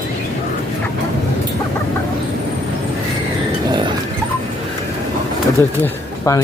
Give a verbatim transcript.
ওদেরকে পানি